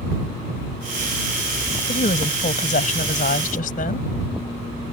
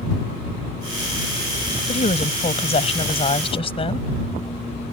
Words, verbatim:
He was in full possession of his eyes just then.